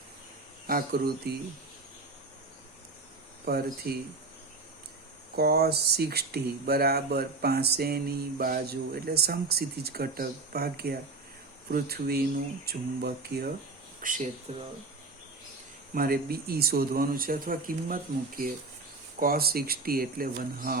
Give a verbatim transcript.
આકૃતિ પરથી cos સાઠ બરાબર પાસેની બાજુ એટલે સમક્ષિતિજ ઘટક ભાગ્યા પૃથ્વીનું ચુંબકીય ક્ષેત્ર. મારે બીઈ શોધવાનું છે અથવા કિંમત મૂકીએ. cos સાઠ એટલે વન હાફ